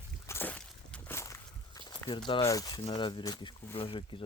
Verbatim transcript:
Pierdalają się na rewier jakieś kubla rzeki.